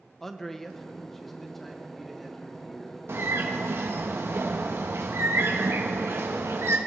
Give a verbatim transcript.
Andrea, which is a good time for you to enter here.